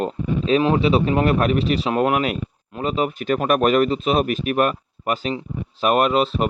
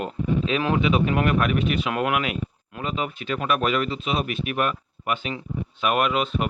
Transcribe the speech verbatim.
এই মুহূর্তে দক্ষিণবঙ্গে ভারী বৃষ্টির সম্ভাবনা নেই। মূলত ছিটেফোঁটা বজ্রবিদ্যুৎ সহ বৃষ্টি বা পাসিং শাওয়ারস